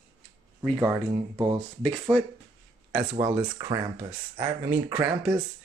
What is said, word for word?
regarding both Bigfoot as well as Krampus. I mean, Krampus